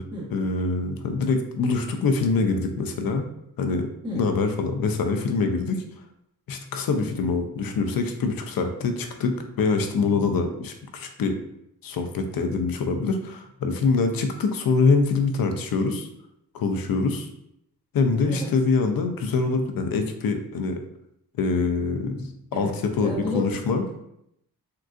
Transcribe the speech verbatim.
Hı. Ee, direkt buluştuk ve filme girdik mesela. Hani ne Hı. haber falan vesaire filme girdik. İşte kısa bir film o düşünürsek işte bir buçuk saatte çıktık veya işte molada da işte küçük bir sohbet de edilmiş olabilir. Hani filmden çıktık sonra hem filmi tartışıyoruz, konuşuyoruz hem de işte bir Evet. yandan güzel olabilir. Yani ek bir hani e, Evet. altyapılı Ya bir bunu konuşma.